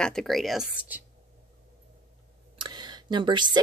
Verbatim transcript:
not the greatest. Number six.